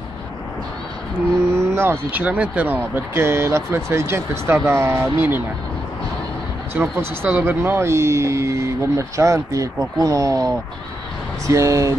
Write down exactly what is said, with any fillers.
Mm, no, sinceramente no, perché l'affluenza di gente è stata minima. Se non fosse stato per noi commercianti e qualcuno si è